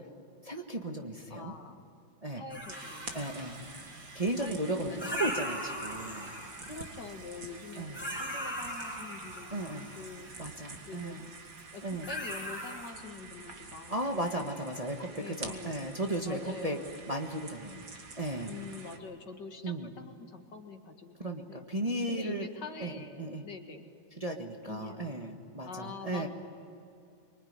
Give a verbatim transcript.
생각해 본 적은 있으세요? 아 예. 사회적인 예예. 개인적인 노력은 꼭 하고 있잖아요 지금. 그렇죠. 뭐 요즘에 예. 뭐 한국어 사용하시는 분들도 예예. 많고 맞아. 그리고 예. 예. 에코백 이런 거 사용하시는 분들도 아 많고 맞아, 맞아, 맞아. 에코백 그죠. 그리고 예. 저도 요즘 맞아요. 에코백 많이 들고 다녀요. 예. 음 맞아요. 저도 시작할 때 음. 한 잠깐에 가지고 그러니까 있었는데 근데 이게 비닐을 예 사회 예예. 네네. 줄여야 되니까. 비닐을 예. 맞아. 아 맞 예.